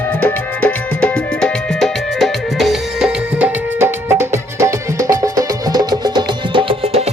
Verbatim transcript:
(no speech)